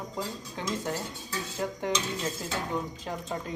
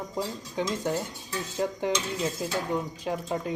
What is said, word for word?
पण कमीच आहे. खिशात जी भेटते त्या दोन चार काटे